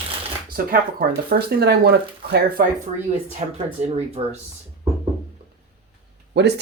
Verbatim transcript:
So Capricorn, the first thing that I want to clarify for you is temperance in reverse. What is